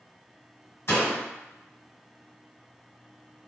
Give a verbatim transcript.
(no speech)